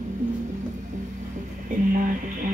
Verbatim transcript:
in March.